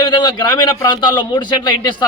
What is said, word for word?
అదేవిధంగా గ్రామీణ ప్రాంతాల్లో మూడు సెంట్ల ఇంటి స్థలం